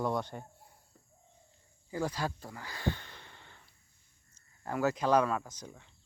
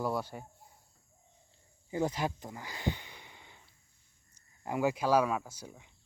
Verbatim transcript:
ভালোবাসে এগুলো থাকতো না। আমার খেলার মাঠ ছিল।